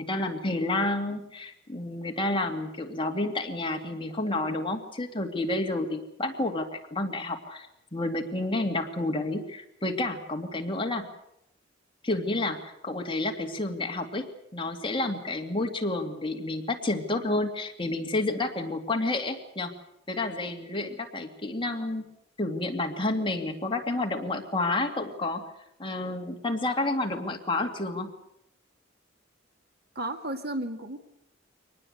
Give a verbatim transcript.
người ta làm thầy lang, người ta làm, kiểu, giáo viên tại nhà thì mình không nói, đúng không? Chứ thời kỳ bây giờ thì bắt buộc là phải có bằng đại học với mấy cái ngành đặc thù đấy. Với cả có một cái nữa là, kiểu như là, cậu có thấy là cái trường đại học ấy, nó sẽ là một cái môi trường để mình phát triển tốt hơn, để mình xây dựng các cái mối quan hệ ấy, nhỉ? Với cả rèn luyện các cái kỹ năng thử nghiệm bản thân mình này, qua các cái hoạt động ngoại khóa ấy, cậu có, ờ, tham gia các cái hoạt động ngoại khóa ở trường không? Có, hồi xưa mình cũng